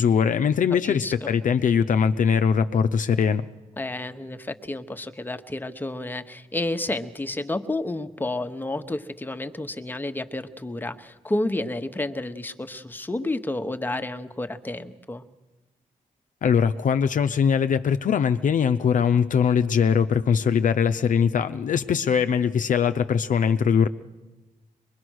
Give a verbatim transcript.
chiusure, mentre invece rispettare Capisco. i tempi aiuta a mantenere un rapporto sereno. Eh, in effetti non posso che darti ragione. E senti, se dopo un po' noto effettivamente un segnale di apertura, conviene riprendere il discorso subito o dare ancora tempo? Allora, quando c'è un segnale di apertura, mantieni ancora un tono leggero per consolidare la serenità. Spesso è meglio che sia l'altra persona a introdurre